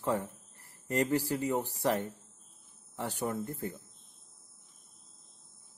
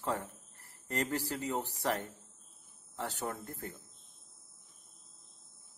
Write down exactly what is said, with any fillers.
square. A B C D of side are shown in the figure.